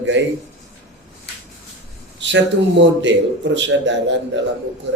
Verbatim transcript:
sebagai satu model persadaran dalam ukuran